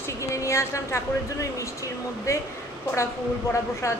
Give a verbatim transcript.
মিষ্টি কিনে নিয়ে আসলাম ঠাকুরের জন্য। এই মিষ্টির মধ্যে পড়া ফুল, পড়া প্রসাদ